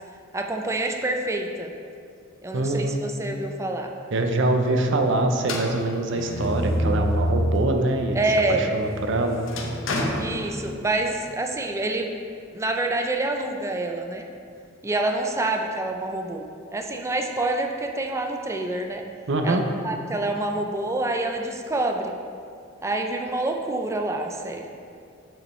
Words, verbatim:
Acompanhante Perfeita. Eu não sei se Hum, você ouviu falar. eu já ouvi falar, sei mais ou menos a história, que ela é uma robô, né? E ele se apaixona É, por ela. isso. Mas, assim, ele. Na verdade, ele aluga ela, né? E ela não sabe que ela é uma robô. Assim, não é spoiler porque tem lá no trailer, né? Ela não Uhum. sabe que ela é uma robô, aí ela descobre. Aí vira uma loucura lá, sério.